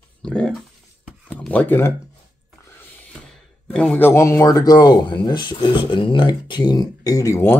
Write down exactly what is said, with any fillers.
Yeah, I'm liking it. And we got one more to go, and this is a nineteen eighty-one.